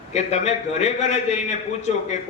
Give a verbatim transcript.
કે તમે ઘરે ઘરે જઈને પૂછો કે